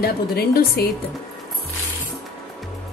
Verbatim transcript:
போகுது ரெண்டும் சேர்த்து